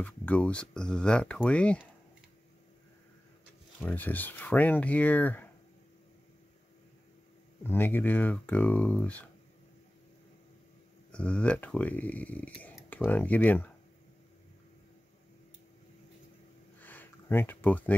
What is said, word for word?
Goes that way. Where's his friend here? Negative goes that way. Come on, get in. Right, both negative.